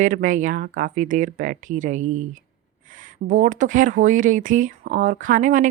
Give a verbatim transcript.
फिर मैं यहाँ काफ़ी देर बैठी रही। बोर तो खैर हो ही रही थी और खाने वाने